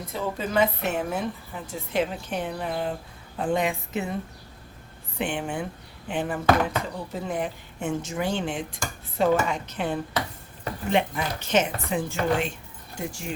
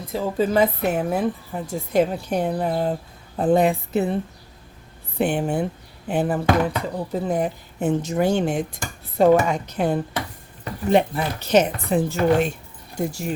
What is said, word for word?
To open my salmon, I just have a can of Alaskan salmon, and I'm going to open that and drain it so I can let my cats enjoy the juice.